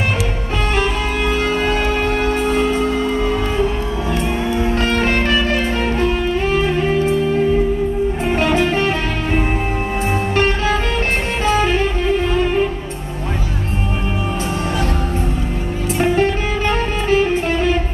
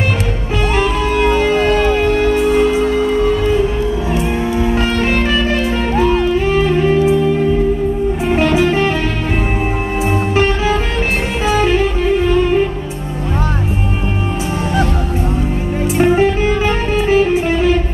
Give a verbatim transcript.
(no speech)